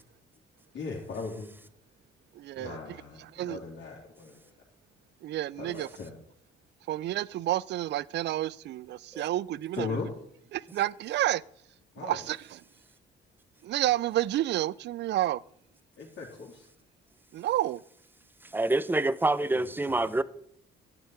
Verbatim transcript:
Yeah, probably. Yeah, Nah, other than that, yeah, nigga. Like from here to Boston is like ten hours too. That's yeah, good. Even yeah, Boston. Nigga, I'm in Virginia. What you mean how? Ain't that close? No. Hey, this nigga probably didn't see my girl.